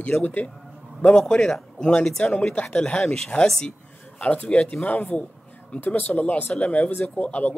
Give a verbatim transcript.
gira gute babakorera umwanditsi hano muri tahta al-hamish hasi aratubwira ati impamvu Mtume sallallahu alaihi wasallam yavuze ko